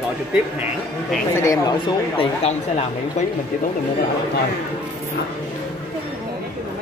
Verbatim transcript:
Gọi trực tiếp hãng, hãng sẽ đem lỗi xuống, tiền công sẽ làm miễn phí, mình chỉ tốn tiền mua cái lỗi thôi.